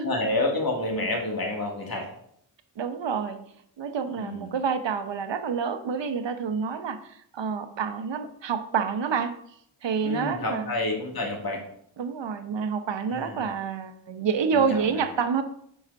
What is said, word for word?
Ờ, hiểu, chứ một người mẹ, một người bạn và một người thầy. Đúng rồi, nói chung là một Ừm. cái vai trò, gọi là, rất là lớn, bởi vì người ta thường nói là, ờ, bạn á học bạn á bạn, thì nó Ừm, rất học là thầy cũng thầy học bạn. đúng rồi, mà học bạn nó rất Ừm. là dễ vô, Quan trọng dễ nhập ha. tâm á.